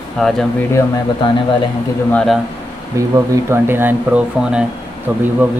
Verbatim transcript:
आज हम वीडियो में बताने वाले हैं कि जो हमारा Vivo V twenty nine pro phone है, तो वीवो वी